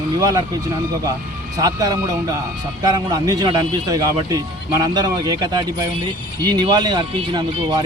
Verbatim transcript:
నివాళులు అర్పించినందుకు ఒక సత్కారం కూడా ఉండ సత్కారం కూడా అందించినట్టు అనిపిస్తుంది. కాబట్టి మనందరం ఒక ఏకతాటిపై ఉండి ఈ నివాళిని అర్పించినందుకు వారి